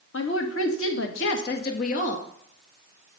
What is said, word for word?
My lord prince did but jest, as did we all.